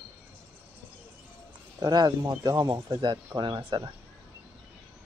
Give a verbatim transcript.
داره از ماده ها محافظت کنه مثلا.